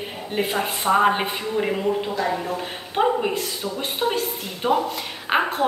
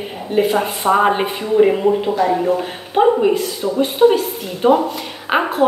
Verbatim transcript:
le farfalle, fiori, è molto carino. Poi questo, questo vestito ancora